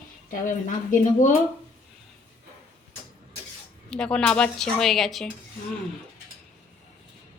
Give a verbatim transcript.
তারপরে আমি নাপ দিয়ে নেবো। দেখো নাবাচ্ছে, হয়ে গেছে। হুম